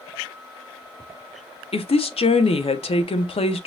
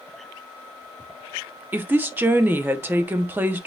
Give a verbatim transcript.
If this journey had taken place